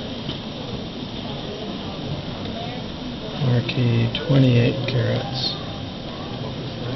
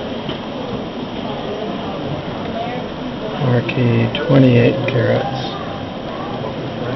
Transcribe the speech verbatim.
Marquee twenty-eight carats.